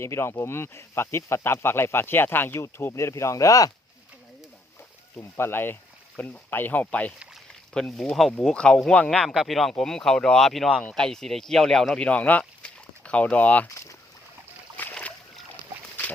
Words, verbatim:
พี่น้องผมฝากติดฝากตามฝากไลค์ฝากแชร์ทาง ยูทูบ นี่พี่น้องเด้อตุ่มปลาไหลเพิ่นไปเฮาไปเพิ่นบูเฮาบูเข่าห่วงงามครับพี่น้องผมเข่าดอพี่น้องไก่สีได้เคี้ยวแล้วเนาะพี่น้องเนาะเข่าดอ